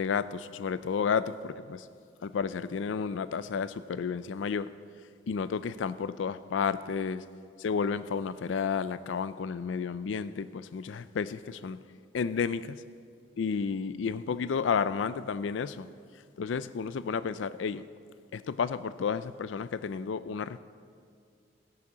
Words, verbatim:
gatos, sobre todo gatos, porque pues al parecer tienen una tasa de supervivencia mayor y noto que están por todas partes, se vuelven fauna feral, acaban con el medio ambiente y pues muchas especies que son endémicas y, y es un poquito alarmante también eso. Entonces uno se pone a pensar, hey, esto pasa por todas esas personas que teniendo una